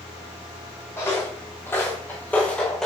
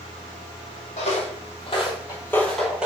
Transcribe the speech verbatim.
(no speech)